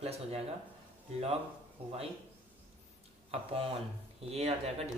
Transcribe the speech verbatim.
plus हो जाएगा log Y upon ये आ जाएगा